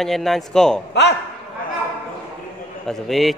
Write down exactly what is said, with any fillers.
anh Nan score. Và vì